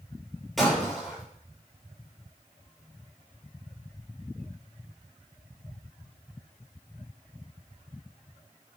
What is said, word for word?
(no speech)